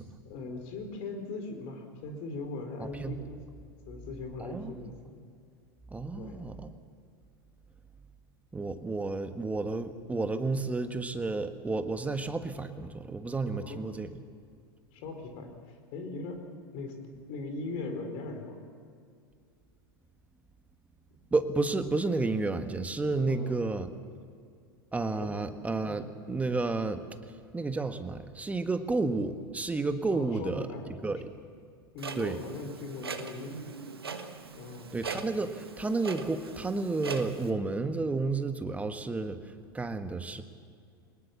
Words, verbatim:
呃，其实偏咨询吧，偏咨询或者是 哦，偏 I T 公司，是咨询或者 I T 公哦司。对，哦，我我我的我的公司就是我我是在 Shopify 工作的，我不知道你有没有听过这个。哦，Shopify，哎，有点儿那个那个音乐软件儿是吗？不不是不是那个音乐软件，是那哦个呃呃那个那个叫什么来？是一个购物是一个购哦物的一，Shopify，个。嗯，对，好像听过，嗯，哦对，他那个，他那个公，他那个，我们这个公司主要是干的是